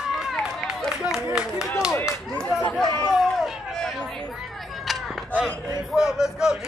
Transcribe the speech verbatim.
Let's go, Chris. Keep it going. Hey, twelve, let's go.